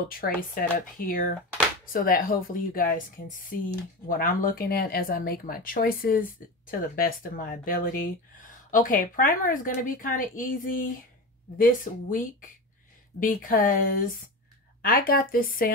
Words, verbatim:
tray set up here so that hopefully you guys can see what I'm looking at as I make my choices to the best of my ability. Okay, primer is going to be kind of easy this week because I got this sample